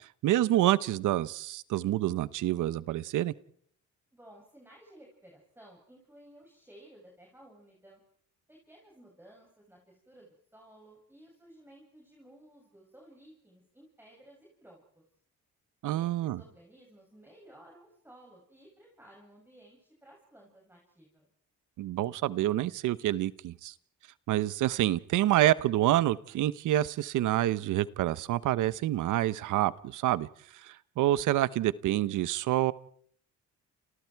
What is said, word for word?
Mesmo antes das das mudas nativas aparecerem? Bom, sinais de recuperação incluem o cheiro da terra úmida, pequenas mudanças na textura do solo e o surgimento de musgos ou líquens em pedras e troncos. Esses Ah, organismos melhoram o solo e preparam o ambiente para as plantas nativas. bom saber, eu nem sei o que é líquens. Mas, assim, tem uma época do ano que em que esses sinais de recuperação aparecem mais rápido, sabe? Ou será que depende só